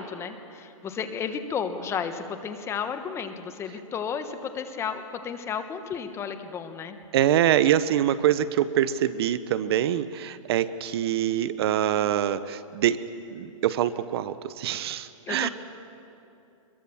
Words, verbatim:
né? Você evitou já esse potencial argumento, você evitou esse potencial potencial conflito, olha que bom, né? É, e assim, uma coisa que eu percebi também é que, hã, de eu falo um pouco alto, assim. Eu